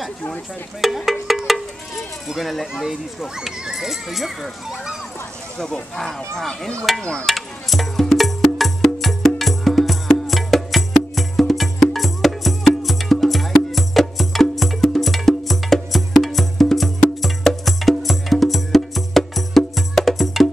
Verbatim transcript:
Do you want to try to play that? We're going to let ladies go first, okay? So you're first. So go pow, pow, any way you want.